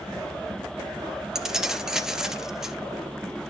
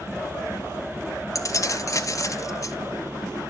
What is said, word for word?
(no speech)